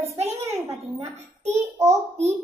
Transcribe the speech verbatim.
spelling என்னன்னு பாத்தீங்கன்னா T O P